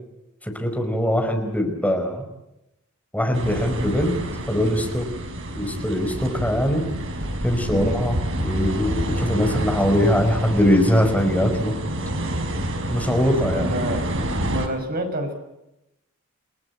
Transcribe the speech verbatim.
فكرته ان هو واحد بيبقى واحد بيحب بنت، فبيقول يستوك يست- يستوكها يعني، يمشي وراها ويشوف الناس اللي حواليها، يعني حد بيأذيها فيجي قتله، مشوقة يعني. آه، ما انا سمعت عن